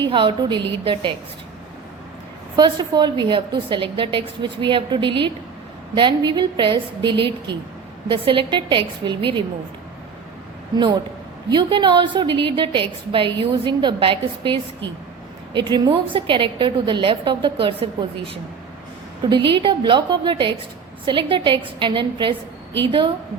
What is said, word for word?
How to delete the text. First of all, we have to select the text which we have to delete. Then we will press delete key. The selected text will be removed. Note, you can also delete the text by using the backspace key. It removes a character to the left of the cursor position. To delete a block of the text, select the text and then press either